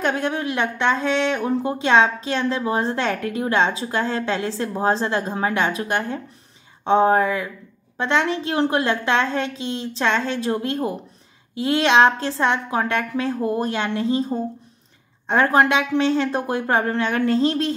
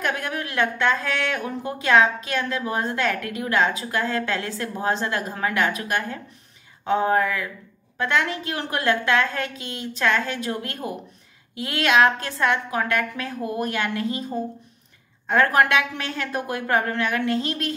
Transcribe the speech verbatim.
कभी कभी लगता है उनको कि आपके अंदर बहुत ज़्यादा एटीट्यूड आ चुका है, पहले से बहुत ज़्यादा घमंड आ चुका है, और पता नहीं कि उनको लगता है कि चाहे जो भी हो ये आपके साथ कांटेक्ट में हो या नहीं हो। अगर कांटेक्ट में है तो कोई प्रॉब्लम नहीं, अगर नहीं भी